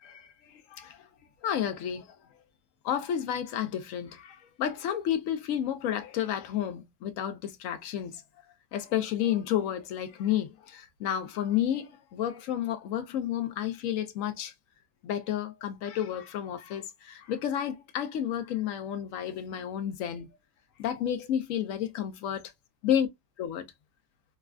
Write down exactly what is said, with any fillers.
I agree. Office vibes are different, but some people feel more productive at home without distractions, especially introverts like me. Now, for me, work from work from home, I feel it's much better compared to work from office because I I can work in my own vibe, in my own zen. That makes me feel very comfort being introvert.